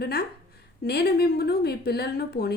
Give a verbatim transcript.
నేను మిమ్మును మీ పిల్లలను పోని